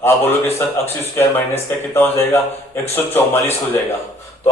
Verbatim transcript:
आप बोलोगे sir x square minus का कितना हो जाएगा, एक सौ चौवालीस हो जाएगा। तो